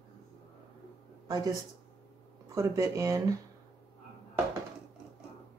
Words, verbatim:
I just put a bit in